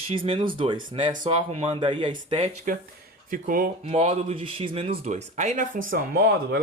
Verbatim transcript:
x menos dois, né? Só arrumando aí a estética, ficou módulo de x menos dois. Aí na função módulo, ela